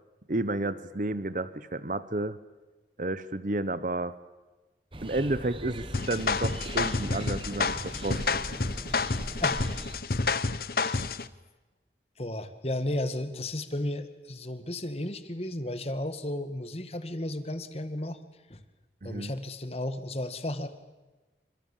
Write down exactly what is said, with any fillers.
eh mein ganzes Leben gedacht, ich werde Mathe äh, studieren, aber im Endeffekt ist es dann doch irgendwie anders, wie man sich das vorstellt. Boah, ja, nee, also das ist bei mir so ein bisschen ähnlich gewesen, weil ich ja auch so, Musik habe ich immer so ganz gern gemacht. Und ich Mhm. habe das dann auch so als Fach